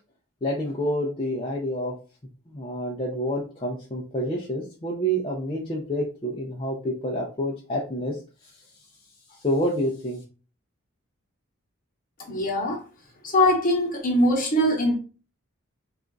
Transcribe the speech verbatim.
Letting go the idea of uh, that worth comes from possessions would be a major breakthrough in how people approach happiness. So, what do you think? Yeah. So I think emotional